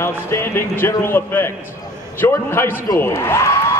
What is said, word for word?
Outstanding general effect, Jordan High School.